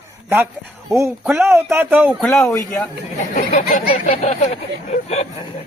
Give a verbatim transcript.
वो खुला होता तो उखला हो गया।